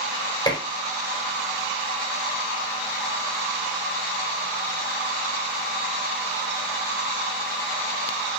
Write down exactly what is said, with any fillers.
(no speech)